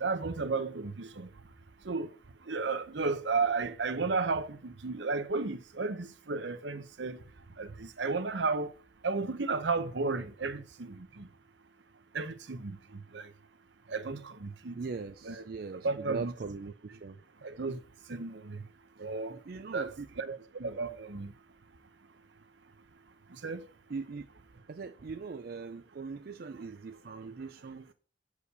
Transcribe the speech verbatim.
That's one thing about communication. So yeah, uh, just uh, I I wonder how people do like when he when this friend, uh, friend said uh, this. I wonder how I was looking at how boring everything would be. Everything will be like I don't communicate. Yes, My yes, partner without needs this. communication. I just send money or You know, that's it, life is all about money. You said it, it, I said, you know, um, communication is the foundation